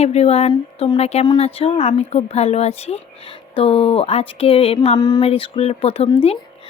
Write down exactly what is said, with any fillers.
Everyone, তোমরা কেমন আছো? আমি খুব ভালো আছি। তো আজকে মাম্মামের স্কুলের প্রথম দিন,